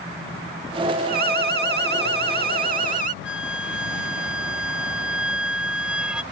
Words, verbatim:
(no speech)